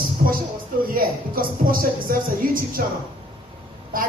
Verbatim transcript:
Portia was still here because Portia deserves a YouTube channel.